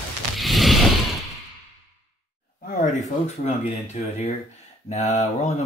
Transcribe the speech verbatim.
Alrighty folks, we're going to get into it here. Now we're only going